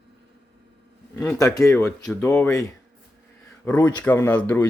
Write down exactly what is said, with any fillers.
Такий от чудовий. Ручка в нас, друзі.